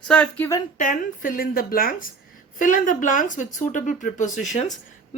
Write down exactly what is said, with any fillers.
So I've given ten fill in the blanks. Fill in the blanks with suitable prepositions.